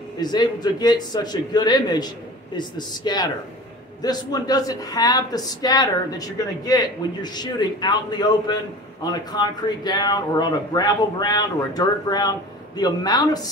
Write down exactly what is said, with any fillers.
is able to get such a good image is the scatter. This one doesn't have the scatter that you're going to get when you're shooting out in the open on a concrete ground or on a gravel ground or a dirt ground. The amount of